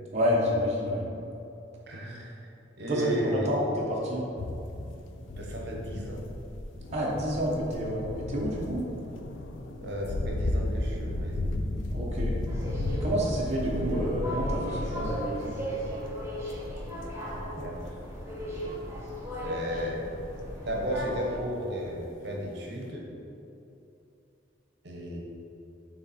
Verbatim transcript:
Ouais, j'imagine, ouais. Toi, ça fait combien de Et temps que t'es parti? ben, ça fait dix ans. Ah, dix ans que t'es euh, et t'es où du coup? Euh, ça fait dix ans que je suis au Brésil. Ok. Et comment ça s'est fait du coup? euh, Comment t'as fait ce choix d'aller au Brésil? Euh, D'abord, c'était pour euh, faire des études. Et